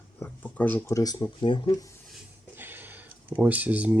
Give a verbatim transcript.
Так, покажу корисну книгу. Ось зміст.